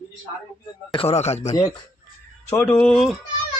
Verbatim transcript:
ખોરાક આજ બન એક છોટું